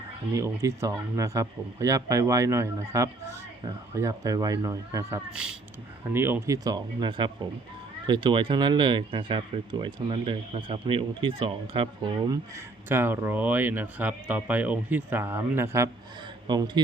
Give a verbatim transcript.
อันนี้องค์ที่สองนะครับผมขยับไปไวหน่อยนะครับขยับไปไวหน่อยนะครับอันนี้องค์ที่สองนะครับผมสวยๆทั้งนั้นเลยนะครับสวยๆทั้งนั้นเลยนะครับนี่องค์ที่สองครับผมเก้าร้อยนะครับต่อไปองค์ที่สามนะครับองค์ที่